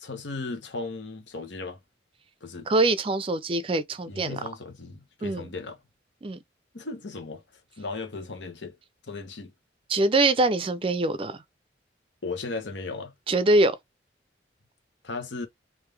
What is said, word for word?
充是充手机的吗？不是，可以充手机，可以充电脑。充手机可以充电脑。嗯，这这什么？然后又不是充电线、充电器。绝对在你身边有的。我现在身边有吗？绝对有。它是